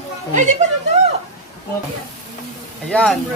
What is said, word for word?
Ay, di pa na to! Ayan.